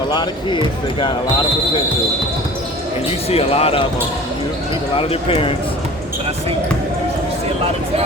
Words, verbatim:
A lot of kids, they got a lot of potential, and you see a lot of them, you meet a lot of their parents, but I see, you see a lot of